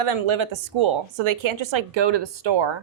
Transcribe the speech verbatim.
of them live at the school, so they can't just like go to the store.